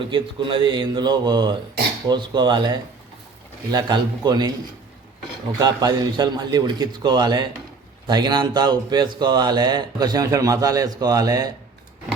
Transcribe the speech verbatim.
ఉడికించుకున్నది ఇందులో పోసుకోవాలి. ఇలా కలుపుకొని ఒక పది నిమిషాలు మళ్ళీ ఉడికించుకోవాలి. తగినంత ఉప్పు వేసుకోవాలి. ఒక చెంచాడు మసాలా వేసుకోవాలి.